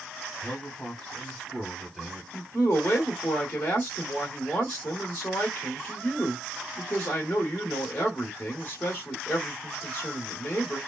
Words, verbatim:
Tell the fox and the squirrel that they had. He flew away before I could ask him why he wants them, and so I came to you, because I know you know everything, especially everything concerning your neighbor.